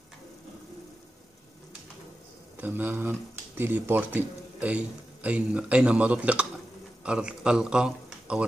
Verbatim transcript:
تمام. تيليبورتي أي أينما تطلق الطلقة أو